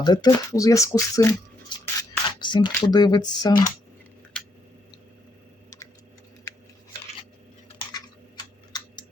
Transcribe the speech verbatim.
у зв'язку з цим. Всім подивиться.